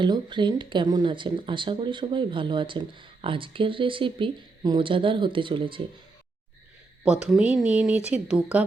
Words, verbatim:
Hello friend, কেমন আছেন? আশা করি সবাই ভালো আছেন। আজকের রেসিপি মজাদার হতে চলেছে। প্রথমেই নিয়ে নিয়েছি দু কাপ